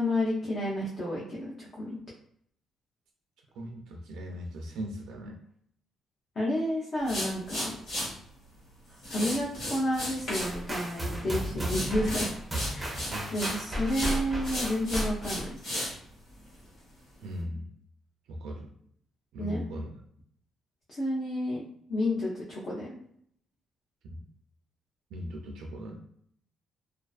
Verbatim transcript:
あんまり嫌いな人多いけど、チョコミント。チョコミント嫌いな人センスだね。あれさ、なんか歯磨き粉の味するみたいな言ってる人いるさ。でもそれは全然わかんない。うん、わかる。ね。普通にミントとチョコだよ。うん、ミントとチョコだね。